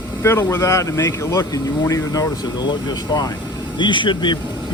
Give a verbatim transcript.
fiddle with that and make it look, and you won't even notice it. It'll look just fine. These should be